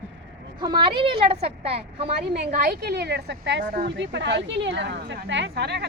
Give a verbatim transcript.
हमारे लिए लड़ सकता है, हमारी महंगाई के लिए लड़ सकता है, स्कूल की पढ़ाई के लिए लड़ सकता है।